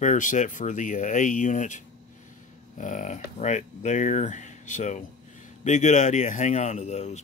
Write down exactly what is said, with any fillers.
spare set for the uh, A unit uh, right there. So be a good idea to hang on to those.